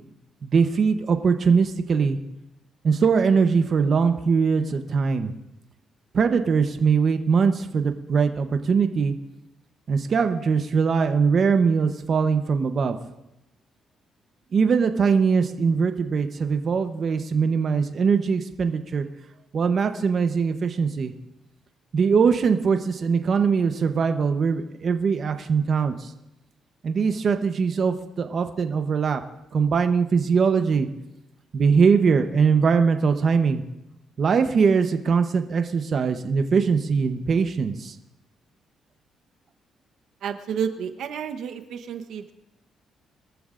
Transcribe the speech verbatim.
They feed opportunistically and store energy for long periods of time. Predators may wait months for the right opportunity, and scavengers rely on rare meals falling from above. Even the tiniest invertebrates have evolved ways to minimize energy expenditure while maximizing efficiency. The ocean forces an economy of survival where every action counts, and these strategies often overlap, combining physiology, behavior, and environmental timing. Life here is a constant exercise in efficiency and patience. Absolutely. And energy efficiency